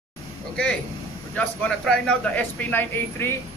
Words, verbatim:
Okay, we're just gonna try now the S P nine A three